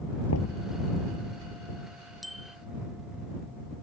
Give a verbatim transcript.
(no speech)